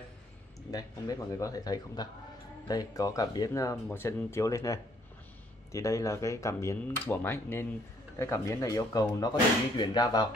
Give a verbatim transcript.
Đây, không biết mọi người có thể thấy không ta. Đây có cảm biến một chân chiếu lên đây. Thì đây là cái cảm biến của máy, nên cái cảm biến này yêu cầu nó có thể di chuyển ra vào.